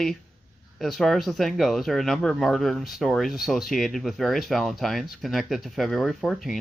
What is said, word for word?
as far as the thing goes, there are a number of martyrdom stories associated with various Valentines connected to February fourteenth.